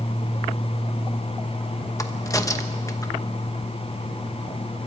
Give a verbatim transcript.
(no speech)